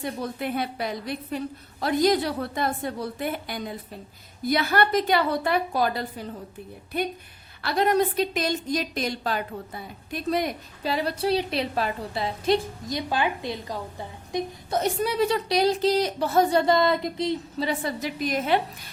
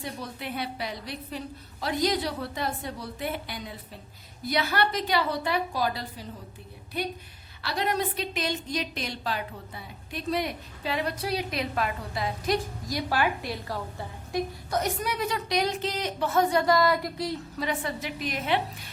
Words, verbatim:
से बोलते हैं पेल्विक फिन, और ये जो होता है उसे बोलते हैं एनल फिन। यहाँ पे क्या होता है, कॉर्डल फिन होती है। ठीक, अगर हम इसके टेल, ये टेल पार्ट होता है, ठीक मेरे प्यारे बच्चों, ये टेल पार्ट होता है। ठीक, ये पार्ट टेल का होता है। ठीक, तो इसमें भी जो टेल की बहुत ज़्यादा, क्योंकि मेरा सब्जेक्ट ये है